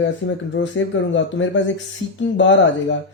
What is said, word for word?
ऐसे मैं control save करूँगा तो मेरे पास एक सीकिंग बार आ जाएगा।